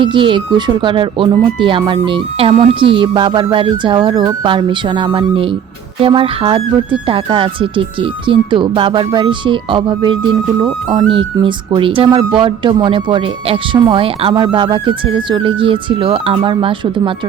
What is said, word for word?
গিয়ে গোসল করার অনুমতি আমার নেই, এমনকি বাবার বাড়ি যাওয়ারও পারমিশন আমার নেই। আমার হাত ভর্তি টাকা আছে ঠিকই, কিন্তু বাবার বাড়ি সেই অভাবের দিনগুলো অনেক মিস করি। আমার বড্ড মনে পড়ে একসময় আমার বাবাকে ছেড়ে চলে গিয়েছিল আমার মা শুধুমাত্র